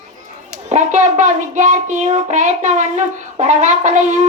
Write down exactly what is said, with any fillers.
ಪ್ರತಿಯೊಬ್ಬ ವಿದ್ಯಾರ್ಥಿಯು ಪ್ರಯತ್ನವನ್ನು ಹೊರಹಾಕಲು